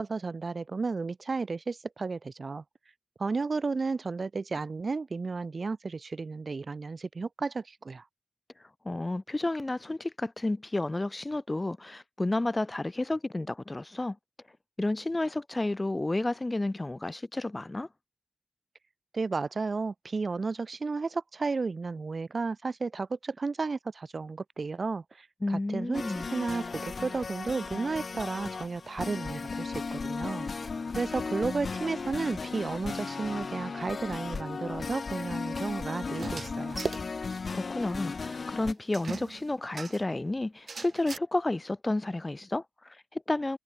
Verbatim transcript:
서 전달해보면 의미 차이를 실습하게 되죠. 번역으로는 전달되지 않는 미묘한 뉘앙스를 줄이는데 이런 연습이 효과적이고요. 어, 표정이나 손짓 같은 비언어적 신호도 문화마다 다르게 해석이 된다고 들었어. 이런 신호 해석 차이로 오해가 생기는 경우가 실제로 많아? 네, 맞아요. 비언어적 신호 해석 차이로 인한 오해가 사실 다국적 현장에서 자주 언급돼요. 같은 음, 손짓이나 고개 끄덕임도 문화에 따라 전혀 다른 의미가 될 수 있거든요. 그래서 글로벌 팀에서는 비언어적 신호에 대한 가이드라인을 만들어서 공유하는 경우가 늘고 있어요. 그렇구나. 그런 비언어적 신호 가이드라인이 실제로 효과가 있었던 사례가 있어? 했다면